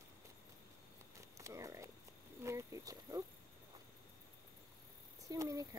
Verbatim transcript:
Alright, near future. Oh, too many cards.